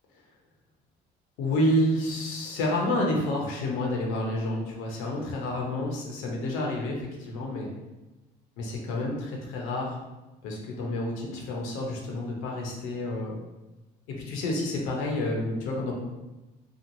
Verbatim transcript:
Oui, c'est rarement un effort chez moi d'aller voir les gens, tu vois? C'est vraiment très rarement, ç ça m'est déjà arrivé effectivement, mais mais c'est quand même très, très rare parce que dans mes routines, je fais en sorte justement de pas rester, heu et puis tu sais aussi, c'est pareil, hem, tu vois, quand